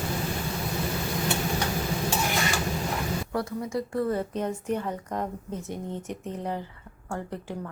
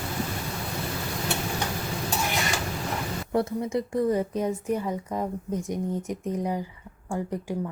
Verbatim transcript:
প্রথমে তো একটু পেঁয়াজ দিয়ে হালকা ভেজে নিয়েছি, তেল আর অল্প একটু